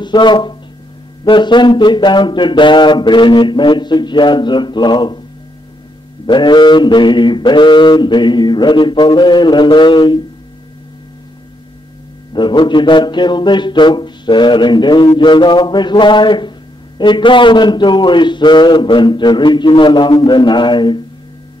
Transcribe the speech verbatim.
soft, they sent it down to Derby and it made six yards of cloth. Bailey, Bailey, ready for lay-lay-lay. The butcher that killed this duck, sir, in danger of his life, he called unto his servant to reach him along the knife.